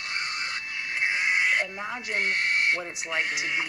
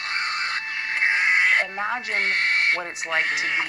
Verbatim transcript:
Imagine what it's like to be